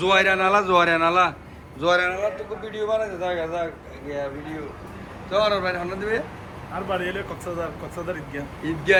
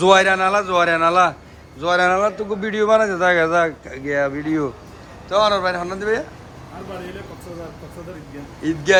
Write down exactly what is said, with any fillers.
জোয়ারানালা জোয়ারানালা জোয়ারানালা তোকে ভিডিও বানাইছে জায়গা যা গিয়া ভিডিও তো আর ভাই হান্না দিবে আর বাড়ি এলে কক্সবাজার কক্সবাজার ঈদগাহ ঈদগাহ